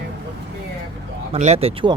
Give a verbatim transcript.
มันแล้วแต่ช่วง